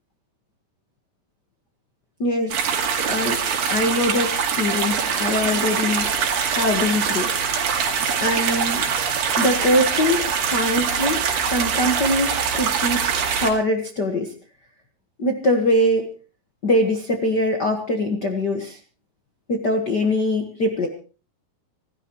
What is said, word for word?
Yes, I, I know that feelings. I already have been through. And the worst thing, honestly, some companies produce horror stories with the way they disappear after interviews without any reply.